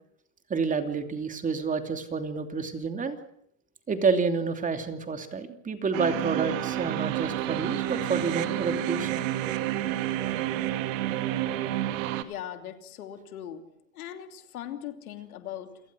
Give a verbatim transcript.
reliability, Swiss watches for you know precision, and Italian you know fashion for style. People buy products uh, not just for use but for the you know, reputation. Yeah, that's so true. And it's fun to think about